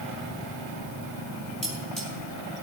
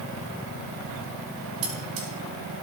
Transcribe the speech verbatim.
(no speech)